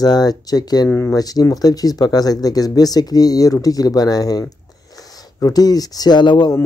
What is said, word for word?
Chicken, मछली, मुख्तलिफ चीज़ पका सकते हैं। बेसिकली ये रोटी के लिए बनाए हैं। रोटी से अलावा